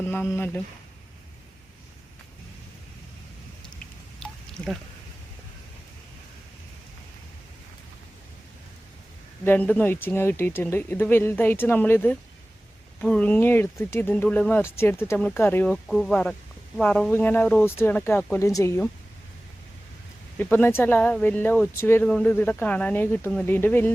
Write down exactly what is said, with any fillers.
നന്നലും രണ്ട് നൊയിച്ചിങ്ങ കിട്ടിയിട്ടുണ്ട്. ഇത് വലുതായിട്ട് നമ്മളിത് പുഴുങ്ങി എടുത്തിട്ട് ഇതിൻ്റെ ഉള്ളിൽ നിന്ന് ഇറച്ചിയെടുത്തിട്ട് നമ്മൾ കറി വെക്കും, വറ വറവ് ഇങ്ങനെ റോസ്റ്റ് കണക്ക് ആക്കുകയും ചെയ്യും. ഇപ്പം എന്ന് വെച്ചാൽ ആ വലിയ ഒച്ചു വരുന്നതുകൊണ്ട് ഇതിവിടെ കാണാനേ കിട്ടുന്നില്ല. ഇതിൻ്റെ വലിയ